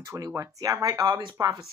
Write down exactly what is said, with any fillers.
twenty-one. See, I write all these prophecies